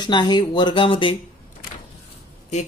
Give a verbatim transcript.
प्रश्न आहे वर्गामध्ये एक